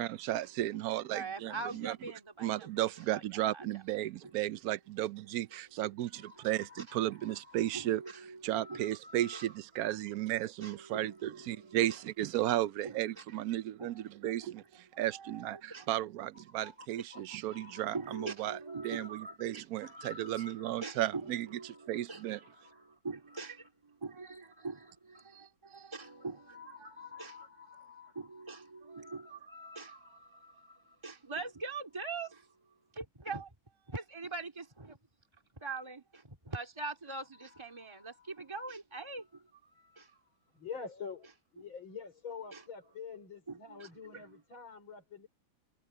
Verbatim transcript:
Shot sitting hard like right, damn, remember. I'm out the duffel, got the drop in the bags. Bags like the double G. So I Gucci the plastic, pull up in a spaceship. Try to pay a spaceship, disguise your mask. I'm a Friday thirteenth Jason. So however, the attic for my niggas under the basement. Astronaut, bottle rockets by the cases. Shorty dry, I'm a white. Damn, where your face went. Tight to love me long time. Nigga, get your face bent. Let's go, Deuce. Keep going. Anybody can see it, darling. Uh, shout out to those who just came in. Let's keep it going. Hey. Yeah, so yeah, yeah. So I step in. This is how we do it every time. Repping